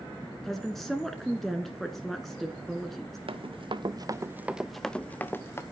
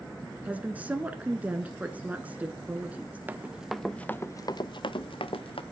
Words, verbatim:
has been somewhat condemned for its laxative qualities.